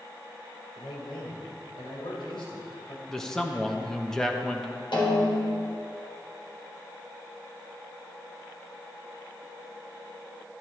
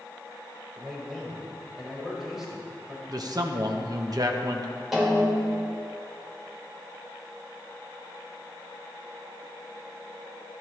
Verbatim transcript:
The someone whom Jack went